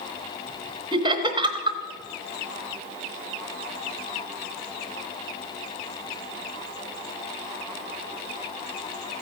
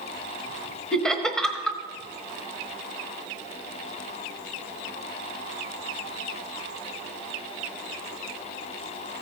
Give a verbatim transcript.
(no speech)